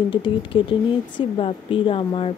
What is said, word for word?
তিনটে টিকিট কেটে নিয়েছি, বাপির আমার